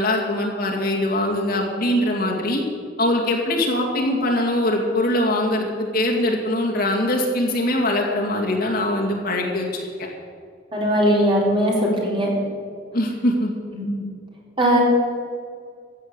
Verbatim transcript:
நல்லா இருக்குமான்னு பாருங்க. இது வாங்குங்க அப்டின்ற மாதிரி, அவங்களுக்கு எப்படி ஷாப்பிங் பண்ணணும், ஒரு பொருள வாங்குறதுக்கு தேர்ந்தெடுக்கணுன்ற அந்த ஸ்கில்ஸயுமே வளர்க்குற மாதிரி தான் நான் வந்து பழகி வச்சிருக்கேன். பரவாயில்லையே! அருமையா சொல்றீங்க. ம். ஆ